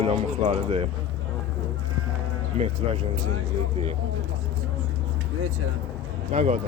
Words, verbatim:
Namıqlarıdır. Metrajın zinciridir. Nə qədər?